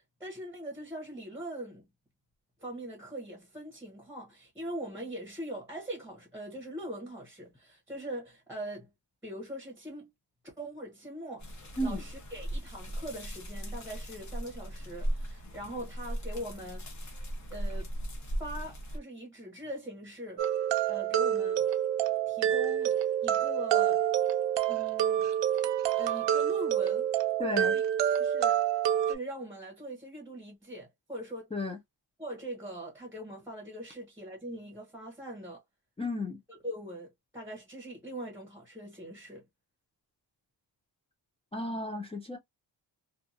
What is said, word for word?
但是那个就像是理论方面的课也分情况，因为我们也是有 essay 考试，呃，就是论文考试，就是呃，比如说是期中或者期末，老师给一堂课的时间大概是三个小时，然后他给我们呃发就是以纸质的形式，呃，给我们提供一个嗯嗯一个论文，对，就是就是让我们来做一些阅读理解，或者说对。或这个他给我们发了这个试题来进行一个发散的嗯论文，大概是这是另外一种考试的形式。哦，是这样。